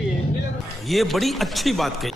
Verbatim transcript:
ये बड़ी अच्छी बात कही।